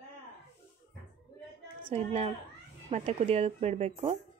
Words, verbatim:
So ಇದನ್ನ ಮತ್ತೆ ಕುದಿಯೋದಕ್ಕೆ ಬಿಡಬೇಕು.